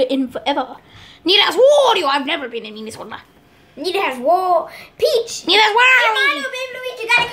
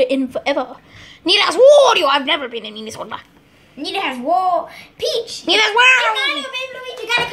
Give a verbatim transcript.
in forever. Nita has Wario. I've never been in this one. Nita has Wario. Peach. Nita has Wario.